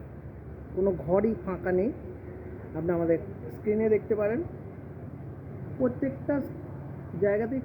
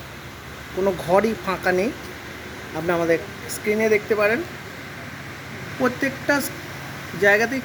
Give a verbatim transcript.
কোনো ঘরই ফাঁকা নেই, আপনি আমাদের স্ক্রিনে দেখতে পারেন। প্রত্যেকটা জায়গাতেই